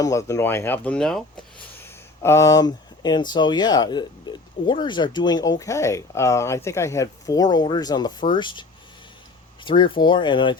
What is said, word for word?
let them know I have them now. Um, and so, yeah, orders are doing okay. Uh, I think I had four orders on the first, three or four, and I think